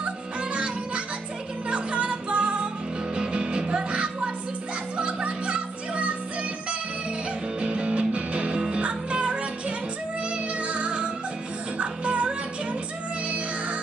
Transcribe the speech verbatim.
And I ain't never taken no kind of fall. But I've watched success walk right past you, have seen me. American dream, American dream.